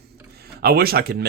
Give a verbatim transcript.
I wish I could